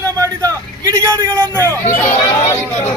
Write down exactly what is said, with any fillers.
ಮಾಡಿದ ಕಿಡಿಗೇಡಿಗಳನ್ನು